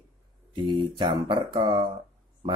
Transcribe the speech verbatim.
dijamper ke